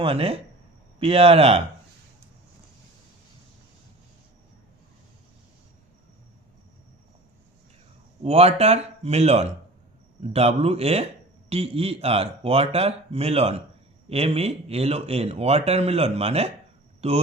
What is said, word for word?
মানে পেয়ারা watermelon W A T E R watermelon M E L O N watermelon মানে